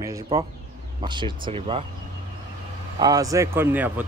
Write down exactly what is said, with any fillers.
Mesmo, marché de Saliba. Ah, Zé, comme